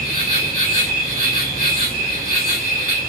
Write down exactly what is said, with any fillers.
(no speech)